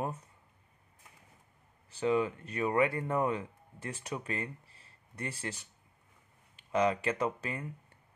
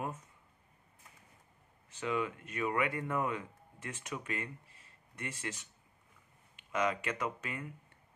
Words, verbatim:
So you already know these two pins. This is uh, cathode pin